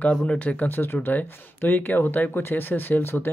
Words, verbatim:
Carbonate से constitute है। तो ये क्या होता है, कुछ ऐसे सेल्स होते हैं